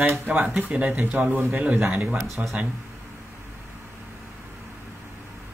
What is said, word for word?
Đây các bạn thích thì đây thầy cho luôn cái lời giải để các bạn so sánh.